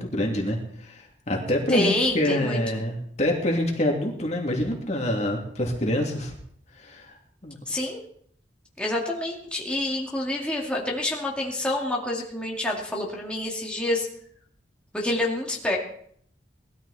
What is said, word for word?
muito grande, né? Até pra gente que Tem, tem muito. é, até pra gente que é adulto, né? Imagina para as crianças. Sim, exatamente. E, inclusive, foi- até me chamou a atenção uma coisa que o meu enteado falou pra mim esses dias, porque ele é muito esperto.